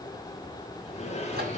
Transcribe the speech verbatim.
(no speech)